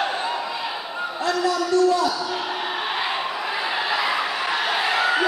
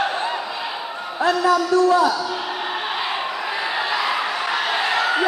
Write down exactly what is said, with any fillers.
enam dua